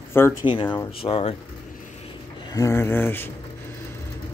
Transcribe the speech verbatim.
thirteen hours, sorry. There it is.